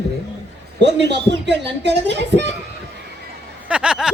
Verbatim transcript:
ಹೋಗಿ ನಿಮ್ಮ ಅಪ್ಪನ ಕೇಳಿ ನನ್ ಕೇಳಿದ್ರೆ